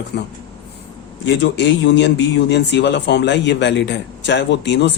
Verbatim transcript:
रखना। ये जो A union B union C वाला फॉर्मूला है ये वैलिड है, चाहे वो तीनों